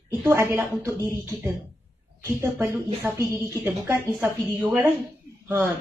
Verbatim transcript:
Itu adalah untuk diri kita. Kita perlu insafi diri kita, bukan insafi diri orang lain. Ha,